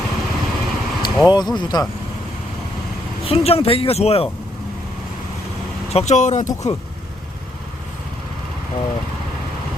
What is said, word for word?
어, 소리 좋다. 순정 배기가 좋아요. 적절한 토크. 어.